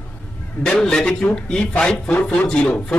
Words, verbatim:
Dell Latitude E five four four zero.